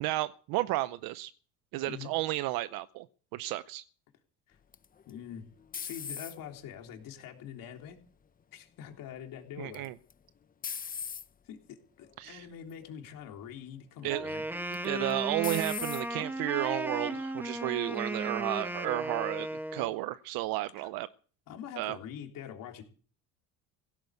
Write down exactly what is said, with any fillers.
Now, one problem with this is that it's only in a light novel, which sucks. Mm. See, that's why I said I was like, this happened in anime. I got it that way. Anime making me trying to read. Come it, on. It uh, only happened in the Can't Fear Your Own World, which is where you learn that Urahara, Urahara and Ko were still alive and all that. I might have uh, to read that or watch it.